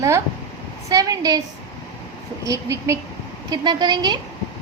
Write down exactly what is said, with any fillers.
मतलब seven days. तो एक वीक में कितना करेंगे,